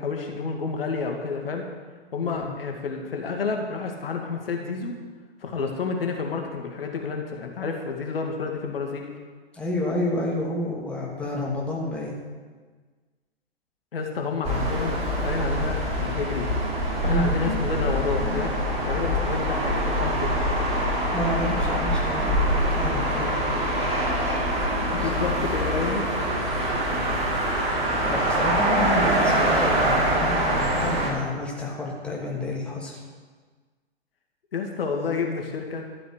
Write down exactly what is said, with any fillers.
حاولش يجيبوا نجوم غاليه او كده فاهم. هم في, في الاغلب راحوا استعانوا باحمد سيد زيزو فخلصتهم الدنيا في الماركتنج والحاجات دي كلها. انت انت عارف زيزو ده مشهور دي في البرازيل. ايوه ايوه ايوه هو برمضان باين. يا اسطى هم عندهم احنا عندنا هجري احنا عندنا اسمه ده رمضان فاهم. بالظبط كده. عملت حوار تقريبا ده ايه اللي حصل؟ يا اسطى والله جبنا الشركه